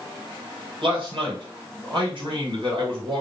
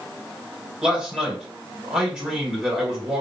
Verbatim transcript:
Last night, I dreamed that I was walking